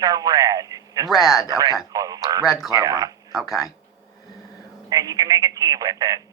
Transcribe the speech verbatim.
The red. Just red, okay. Red clover. Red clover, yeah. Okay. And you can make a tea with it.